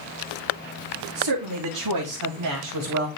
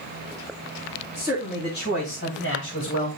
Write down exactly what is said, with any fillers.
Certainly the choice of Nash was well